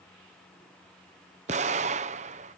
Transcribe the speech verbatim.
(no speech)